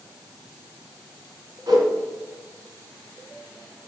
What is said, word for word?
(no speech)